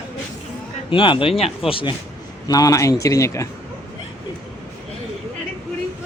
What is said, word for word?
Nggak, tuh inya pos nih. Nama anak yang cirinya kah?